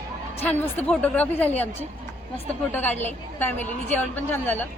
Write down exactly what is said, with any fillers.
छान मस्त फोटोग्राफी झाली आमची, मस्त फोटो काढले फॅमिलीने, जेवण पण छान झालं.